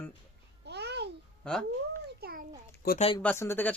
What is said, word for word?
হ্যাঁ কোথায় বাসন্তী থেকে